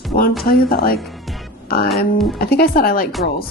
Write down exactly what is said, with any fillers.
I want to tell you that like I'm I think I said I like girls.